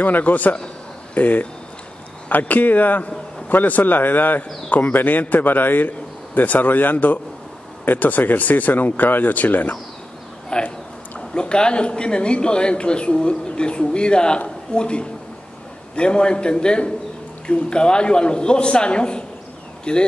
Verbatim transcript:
Una cosa, eh, ¿a qué edad, cuáles son las edades convenientes para ir desarrollando estos ejercicios en un caballo chileno? A ver, los caballos tienen hitos dentro de su, de su vida útil. Debemos entender que un caballo a los dos años, que debe